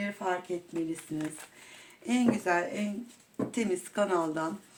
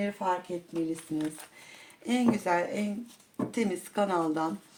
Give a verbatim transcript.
fark etmelisiniz. En güzel, en temiz kanaldan